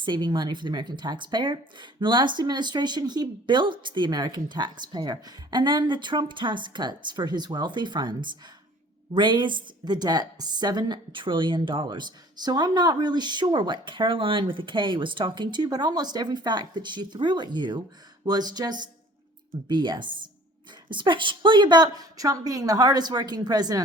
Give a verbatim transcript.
saving money for the American taxpayer. In the last administration, he bilked the American taxpayer. And then the Trump tax cuts for his wealthy friends raised the debt seven trillion dollars. So I'm not really sure what Caroline with a K was talking to, but almost every fact that she threw at you was just B S, especially about Trump being the hardest working president